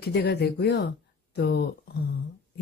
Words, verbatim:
기대가 되고요. 또 어,